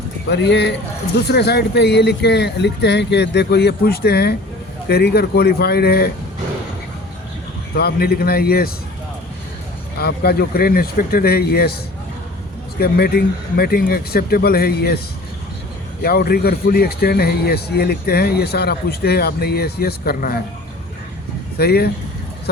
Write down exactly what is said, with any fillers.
पर ये दूसरे साइड पे ये लिख के लिखते हैं कि देखो ये पूछते हैं कि रीगर क्वालिफाइड है, तो आपने लिखना है येस। आपका जो क्रेन इंस्पेक्टेड है येस, उसके मेटिंग मेटिंग एक्सेप्टेबल है येस, या आउट रीगर फुली एक्सटेंड है येस, ये लिखते हैं। ये सारा पूछते हैं, आपने येस येस करना है। सही है।